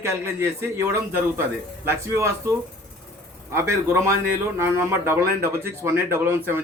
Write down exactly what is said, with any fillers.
Calculate చేసి ఇవ్వడం జరుగుతుంది. లక్ష్మీ వాస్తు, ఆ పేరు గురమాంజనేయులు, నా number double nine double six one eight double one seven